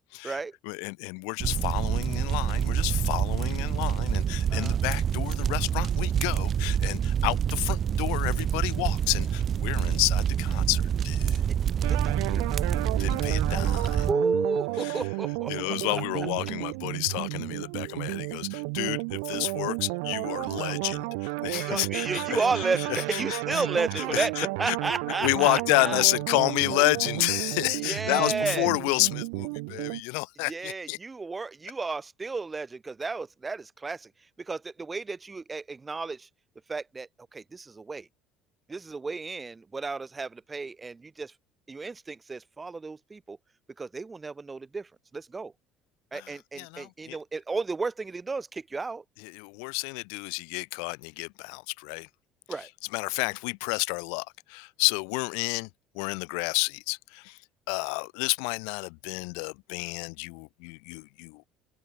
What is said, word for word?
Right? and and we're just following in line. We're just following in line, and in the Uh-huh. back door of the restaurant we go, and out the front door everybody walks, and we're inside the concert, dude. Didn't pay a dime. You know, it was while we were walking, my buddy's talking to me in the back of my head. He goes, "Dude, if this works, you are legend." I mean, you you are legend. You still legend for We that. walked out, and I said, "Call me legend." That was Yeah. before the Will Smith movie, baby. You know what I Yeah, mean? you were you are still a legend because that was that is classic. Because the, the way that you a- acknowledge the fact that okay, this is a way, this is a way in without us having to pay, and you just your instinct says follow those people because they will never know the difference. Let's go. A- And and, You and, know, you you, know, and only the worst thing they do is kick you out. the worst thing to do is you get caught and you get bounced, right? Right. As a matter of fact, we pressed our luck. So we're in, we're in the grass seats. Uh, this might not have been the band you you you you